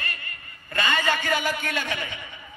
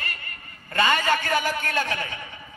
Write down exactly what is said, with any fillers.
राय जाकिर अलग की लगल है।